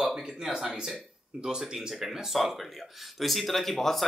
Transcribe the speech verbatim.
तो आपने कितनी आसानी से दो से तीन सेकंड में सॉल्व कर लिया। तो इसी तरह की बहुत सारी